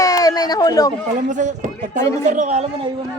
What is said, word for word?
Eh, may nahulog. Pagtala mo sa, pagtala mo sa ro, alam mo na iwan mo.